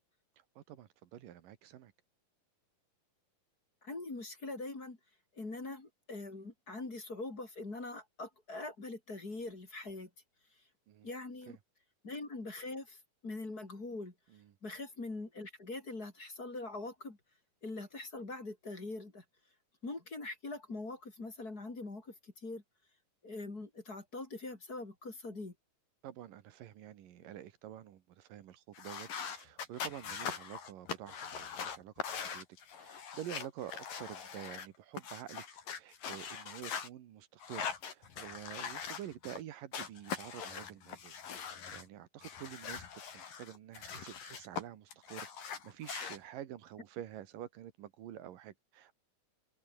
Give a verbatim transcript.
آه طبعًا اتفضلي أنا معاكِ سامعِك. عندي مشكلة دايمًا إن أنا آمم، عندي صعوبة في إن أنا أق أقبل التغيير اللي في حياتي، إمم، يعني فاهم. دايمًا باخاف من المجهول، إمم، باخاف من الحاجات اللي هتحصل لي، العواقب اللي هتحصل بعد التغيير ده. ممكن أحكي لك مواقف مثلًا، عندي مواقف كتير آمم، اتعطّلت فيها بسبب القصة دي. طبعًا أنا فاهم يعني قلقِك طبعًا ومتفهم الخوف دوّة، وده طبعًا ما لوش علاقة بضعفِك أو ما لوش علاقة بشخصيتِك، ده ليه علاقة أكتر ب يعني بحُب عقلِك آآ إن هو يكون مستقر، و وخدي بالِك ده أي حد بيتعرّض لهذا الموضوع، يعني أعتقد كل الناس بتبقى محتاجة إنها تحس تحس عقلها مستقر، ما فيش حاجة مخوّفاها سواء كانت مجهولة أو حاجة.